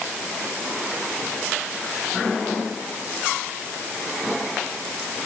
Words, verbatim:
(no speech)